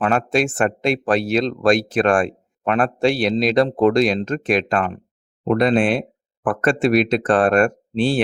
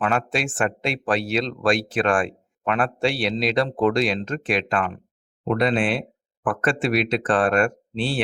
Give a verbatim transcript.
பணத்தை சட்டை பையில் வைக்கிறாய், பணத்தை என்னிடம் கொடு என்று கேட்டான். உடனே பக்கத்து வீட்டுக்காரர், நீ